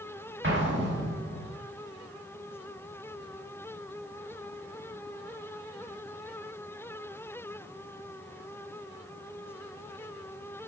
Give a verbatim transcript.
(no speech)